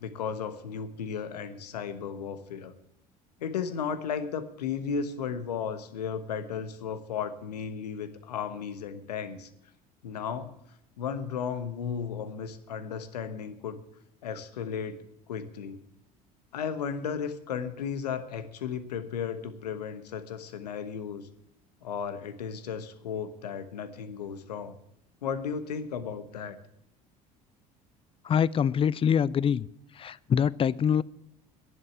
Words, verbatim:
because of nuclear and cyber warfare. It is not like the previous world wars where battles were fought mainly with armies and tanks. Now, one wrong move or misunderstanding could escalate quickly. I wonder if countries are actually prepared to prevent such a scenarios, or it is just hope that nothing goes wrong. What do you think about that? I completely agree. The technology